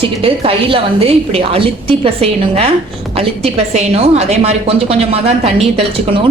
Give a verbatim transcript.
வச்சுக்கிட்டு கையில் வந்து இப்படி அழுத்தி பிசையணுங்க. அழுத்தி பிசையணும். அதே மாதிரி கொஞ்சம் கொஞ்சமாக தான் தண்ணியை தெளிச்சுக்கணும்.